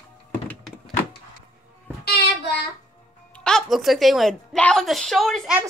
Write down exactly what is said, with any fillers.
Abba. Oh, looks like they win. That was the shortest episode.